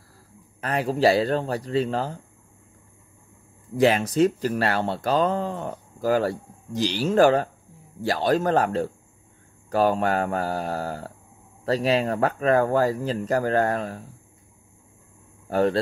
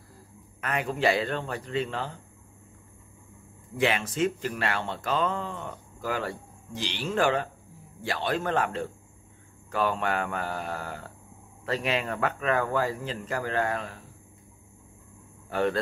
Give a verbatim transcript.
Ai cũng vậy đó, không phải riêng nó. Dàn xếp chừng nào mà có coi là diễn đâu đó, giỏi mới làm được. Còn mà mà tay ngang là bắt ra quay nhìn camera là ừ,